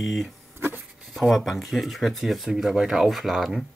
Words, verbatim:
die Powerbank hier. Ich werde sie jetzt wieder weiter aufladen.